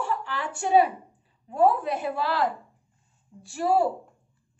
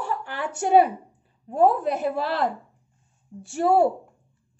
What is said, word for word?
आचरण, वो व्यवहार जो